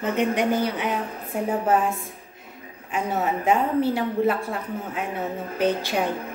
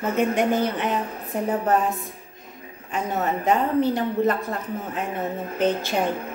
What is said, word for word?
Maganda na yung uh, sa labas. Ano, ang dami ng bulaklak ng ano, ng pechay.